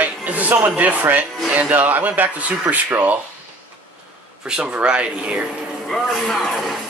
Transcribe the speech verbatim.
This is someone different, and uh, I went back to Super Skrull for some variety here.